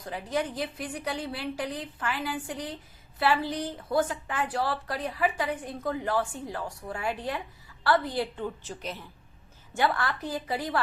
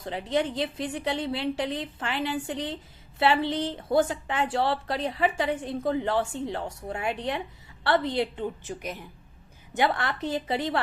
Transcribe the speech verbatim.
Dear, ये physically, mentally, financially, family हो सकता है, जॉब, करियर, हर तरह से इनको लॉस ही लॉस हो रहा है डियर। अब ये टूट चुके हैं। जब आपके ये करीब